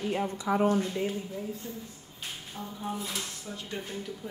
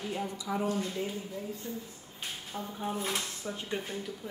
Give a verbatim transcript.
eat avocado on a daily basis. Avocado is such a good thing to put